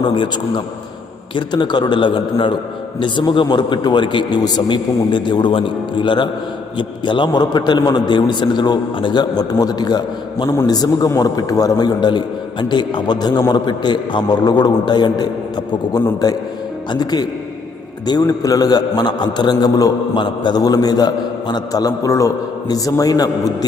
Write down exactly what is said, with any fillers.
మనం నేర్చుకుందాం. కీర్తనకారుడు ఇలాగ అంటున్నాడు, నిజముగా మొరపెట్టు వారికి నీవు సమీపంగా ఉండే దేవుడు అని. ప్రియులారా, ఎలా మొరపెట్టాలి మనం దేవుని సన్నిధిలో అనగా, మొట్టమొదటిగా మనము నిజముగా మొరపెట్టు వారమై ఉండాలి. అంటే అబద్ధంగా మొరపెట్టే ఆ మొరలు కూడా ఉంటాయి అంటే తప్పకుండా ఉంటాయి. అందుకే దేవుని పిల్లలుగా మన అంతరంగంలో, మన పెదవుల మీద, మన తలంపులలో నిజమైన బుద్ధి